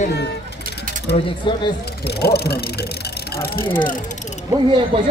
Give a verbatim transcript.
Proyecciones de otro nivel. Así es. Muy bien, pues.